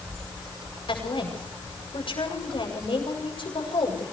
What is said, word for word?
At length, returning again, enabled me to behold